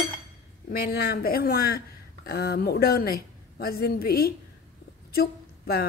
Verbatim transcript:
men lam vẽ hoa uh, mẫu đơn này, hoa diên vĩ, trúc và